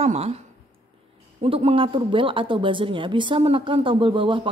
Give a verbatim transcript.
Pertama, untuk mengatur bel atau buzzernya bisa menekan tombol bawah